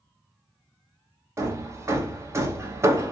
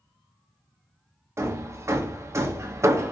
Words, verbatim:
(no speech)